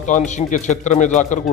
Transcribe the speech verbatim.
कांशीन के क्षेत्र में जाकर